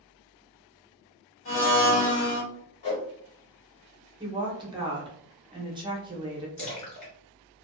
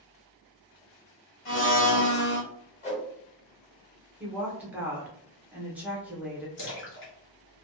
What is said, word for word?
He walked about and ejaculated.